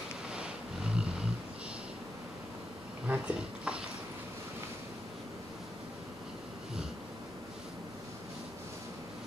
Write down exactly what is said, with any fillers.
Mati.